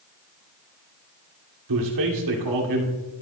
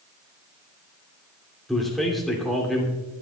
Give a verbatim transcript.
To his face they called him